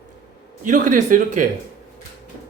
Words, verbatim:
이렇게 돼 있어요. 이렇게